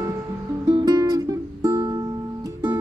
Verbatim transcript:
(no speech)